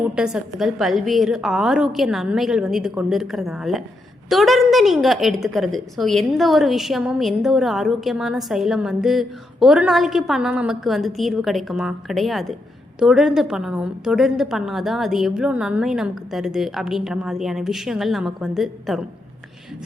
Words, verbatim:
ஊட்டச்சத்துக்கள், பல்வேறு ஆரோக்கிய நன்மைகள் வந்து இது கொண்டு இருக்கிறதுனால தொடர்ந்து நீங்கள் எடுத்துக்கிறது. ஸோ எந்த ஒரு விஷயமும் எந்த ஒரு ஆரோக்கியமான செயலும் வந்து ஒரு நாளைக்கு பண்ணால் நமக்கு வந்து தீர்வு கிடைக்குமா? கிடையாது. தொடர்ந்து பண்ணணும். தொடர்ந்து பண்ணாதான் அது எவ்வளோ நன்மை நமக்கு தருது அப்படின்ற மாதிரியான விஷயங்கள் நமக்கு வந்து தரும்.